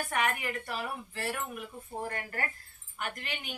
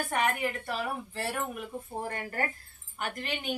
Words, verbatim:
Sorry எடுத்தாலும் வெறும் உங்களுக்கு ஃபோர் ஹண்ட்ரட். அதுவே நீங்க